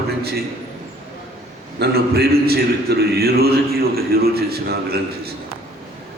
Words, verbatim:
నుంచి నన్ను ప్రేమించే వ్యక్తులు ఈ రోజుకి ఒక హీరో చేసిన విలన్ చేసిన